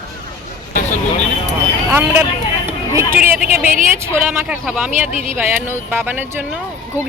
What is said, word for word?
আমরা ভিক্টোরিয়া থেকে বেরিয়ে ছোলা মাখা খাবো আমি আর দিদি ভাই, আর বাবানের জন্য ঘুগনি।